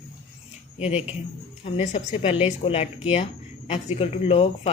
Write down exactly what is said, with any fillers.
ये देखें, हमने सबसे पहले इसको लेट किया एक्स इक्वल टू लॉग